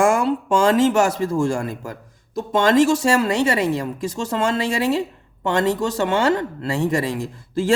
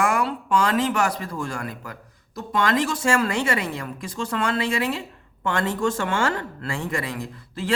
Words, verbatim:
ग्राम पानी वाष्पित हो जाने पर, तो पानी को सेम नहीं करेंगे हम, किसको समान नहीं करेंगे, पानी को समान नहीं करेंगे। तो ये